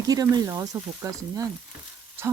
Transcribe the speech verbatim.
기름을 넣어서 볶아주면